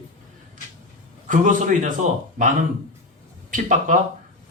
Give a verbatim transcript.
그것으로 인해서 많은 핍박과